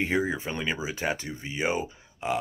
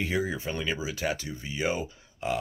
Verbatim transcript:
Here, your friendly neighborhood tattoo V O. Uh,